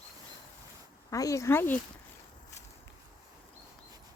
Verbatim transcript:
หาอีกหาอีก